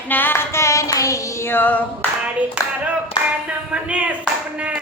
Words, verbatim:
ના કનૈયો મારી તારો કાન મને સપના